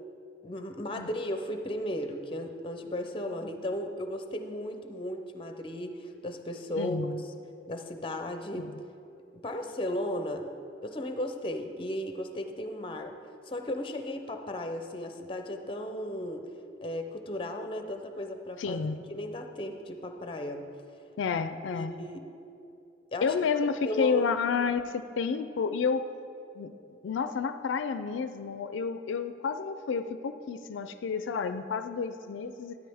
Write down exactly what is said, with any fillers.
Madrid eu fui primeiro, que an- antes de Barcelona. Então eu gostei muito, muito de Madrid, das pessoas, Uhum. da cidade. Barcelona, eu também gostei. E gostei que tem um mar. Só que eu não cheguei pra praia, assim. A cidade é tão é, cultural, né? Tanta coisa pra fazer que Sim, nem dá tempo de ir pra praia. é, é. E eu Eu acho que mesma fiquei Barcelona. lá esse tempo e eu, nossa, na praia mesmo, eu, eu quase não fui, eu fui pouquíssimo, acho que, sei lá, em quase dois meses